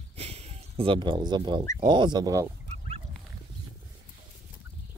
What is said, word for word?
Забрал, забрал. О, забрал.